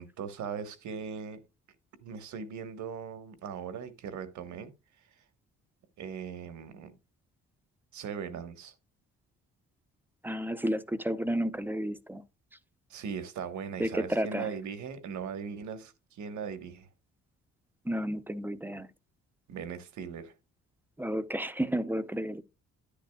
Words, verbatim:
Entonces, sabes que me estoy viendo ahora y que retomé Em, Severance. Ah, sí la he escuchado, pero nunca la he visto. Sí, está buena. ¿Y ¿De qué sabes quién la trata? dirige? No adivinas quién la dirige. No, no tengo idea. Ben Stiller. Ok, no puedo creer.